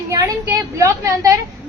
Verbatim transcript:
ज्ञानन के ब्लॉक में अंदर